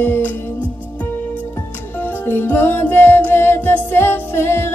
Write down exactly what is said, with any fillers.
ללמוד בבית הספר